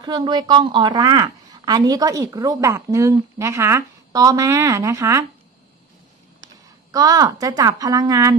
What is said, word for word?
เครื่องด้วยกล้องออร่าอันนี้ก็อีกรูปแบบหนึ่งนะคะต่อมานะคะก็จะจับพลังงาน